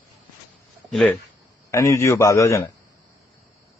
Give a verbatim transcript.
ညီလေး အန်ယူဂျီ ကိုပါပြောချင်လဲ